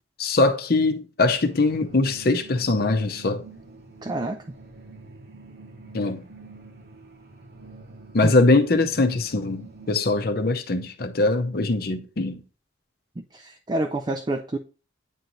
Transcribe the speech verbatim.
Só que acho que tem uns seis personagens só. Caraca. É. Mas é bem interessante, assim, o pessoal joga bastante, até hoje em dia. Cara, eu confesso pra tu.